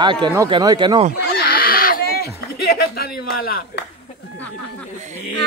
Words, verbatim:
Ah, que no, que no y que no. Esta animala.